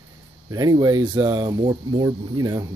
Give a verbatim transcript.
But anyways, uh, more, more, you know,